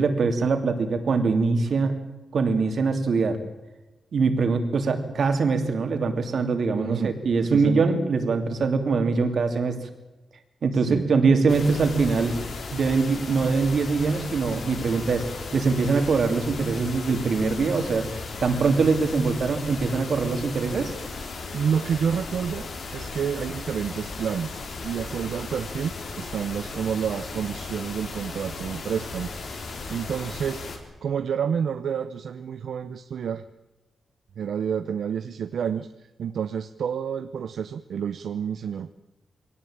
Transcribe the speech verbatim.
le prestan la plática cuando inicia, cuando inician a estudiar. Y mi pregunta, o sea, cada semestre, ¿no? Les van prestando, digamos, no sé, y es un millón, les van prestando como un millón cada semestre. Entonces, son diez semestres al final, deben, no deben diez millones, sino mi pregunta es, ¿les empiezan a cobrar los intereses desde el primer día? O sea, ¿tan pronto les desembolsaron, empiezan a cobrar los intereses? Lo que yo recuerdo es que hay diferentes planes, y de acuerdo al perfil están las, como las condiciones del contrato de préstamo. Entonces, como yo era menor de edad, yo salí muy joven de estudiar, era, tenía diecisiete años, entonces todo el proceso lo hizo mi señor